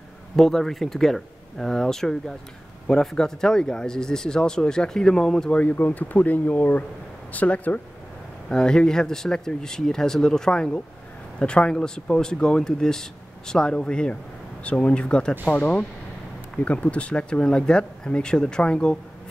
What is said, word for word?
bolt everything together. Uh, I'll show you guys. What I forgot to tell you guys is this is also exactly the moment where you're going to put in your selector. Uh, here you have the selector. You see it has a little triangle. That triangle is supposed to go into this slide over here. So when you've got that part on, you can put the selector in like that and make sure the triangle